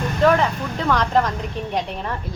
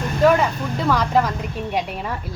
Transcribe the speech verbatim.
ஃபுட்டோட food மாத்திரம் வந்திருக்கீன்னு கேட்டிங்கன்னா இல்லை.